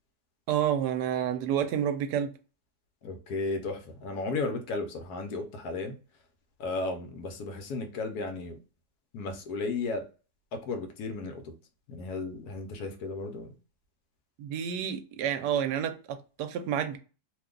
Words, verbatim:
اه انا دلوقتي مربي كلب. اوكي تحفه. انا ما عمري ما ربيت كلب بصراحه، عندي قطه حاليا. آم، بس بحس ان الكلب يعني مسؤوليه اكبر بكتير من القطط. يعني هل هل انت شايف كده برضو؟ دي يعني اه يعني انا اتفق معاك